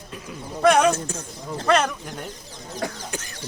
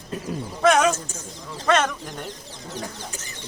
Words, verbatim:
Pero, pero,